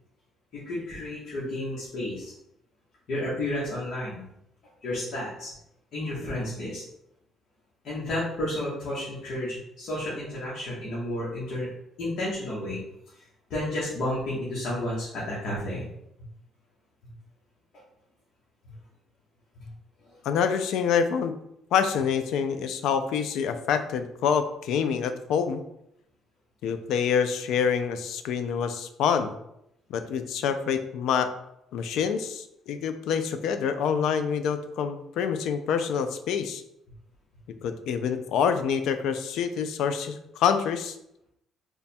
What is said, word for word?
You could create your gaming space, your appearance online, your stats, and your friends list. And that personal touch encourage social interaction in a more inter- intentional way than just bumping into someone's at a cafe. Another thing I found fascinating is how P C affected co-op gaming at home. Two players sharing a screen was fun, but with separate ma- machines, you could play together online without compromising personal space. You could even coordinate across cities or ci- countries.